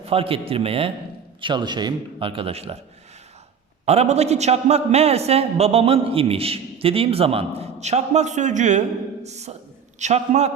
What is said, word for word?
fark ettirmeye çalışayım arkadaşlar. Arabadaki çakmak meğerse babamın imiş dediğim zaman çakmak sözcüğü çakmak